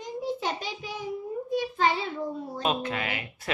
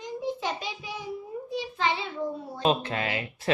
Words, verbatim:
Quindi sapete fare rumore. Ok.